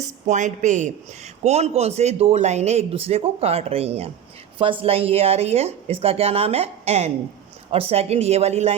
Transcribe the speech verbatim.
इस पॉइंट पे कौन कौन से दो लाइनें एक दूसरे को काट रही हैं। फर्स्ट लाइन ये आ रही है, इसका क्या नाम है, एन, और सेकंड ये वाली लाइन